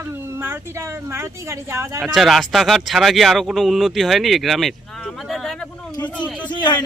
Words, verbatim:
মারুতিটা মারুতি গাড়ি যাওয়া যায় না। আচ্ছা, রাস্তাঘাট ছাড়া কি আরো কোনো উন্নতি হয়নি এই গ্রামের? না, আমাদের গ্রামে কোনো উন্নতি হয়নি।